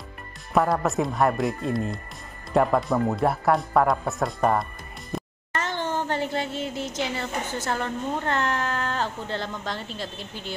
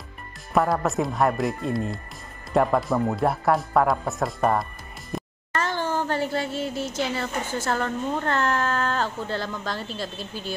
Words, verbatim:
Para pesim hybrid ini dapat memudahkan para peserta. Halo, balik lagi di channel Kursus Salon Murah. Aku udah lama banget nggak bikin video